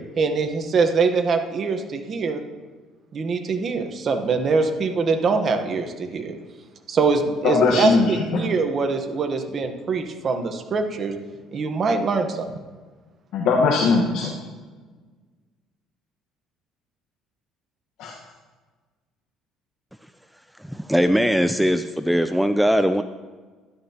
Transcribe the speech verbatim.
And it says, they that have ears to hear, you need to hear something. And there's people that don't have ears to hear. So it's, it's best to hear what is what is being preached from the scriptures. You might learn something. God bless you. Amen. It says, for there is one God and one